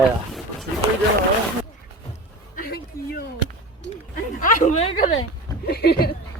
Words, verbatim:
줄거리잖아. 귀여워. 아, 왜 그래?